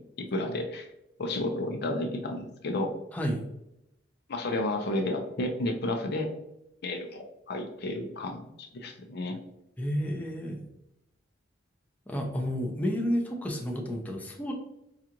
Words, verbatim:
いくらでお仕事をいただいてたんですけど、はい。まあ、それはそれであって、で、プラスでメールも書いている感じですね。ええ、あ、あの、メールに特化したのかと思ったら、そう